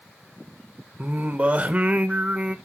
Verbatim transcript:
(no speech)